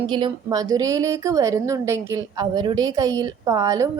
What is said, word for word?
എങ്കിലും മധുരയിലേക്ക് വരുന്നുണ്ടെങ്കിൽ അവരുടെ കയ്യിൽ പാലും